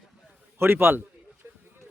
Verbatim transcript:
Haripal.